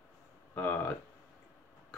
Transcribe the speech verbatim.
uh,